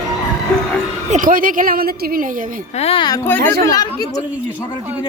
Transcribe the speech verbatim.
খই দিয়ে খেলে আমাদের টিভি নিয়ে যাবে। হ্যাঁ খই দিয়ে খেলে আর কিছু সকালে টিভি